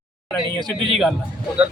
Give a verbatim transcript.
ਨਹੀਂ, ਸਿੱਧੀ ਜੀ ਗੱਲ ਹੈ।